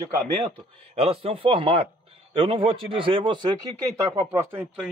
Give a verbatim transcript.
medicamento, elas têm um formato. Eu não vou te dizer você que quem está com a próstata